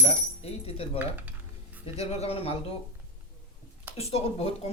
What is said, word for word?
এই তেতিয়াৰ পৰা তেতিয়াৰ পৰা তাৰমানে মালটো ষ্টকত বহুত কম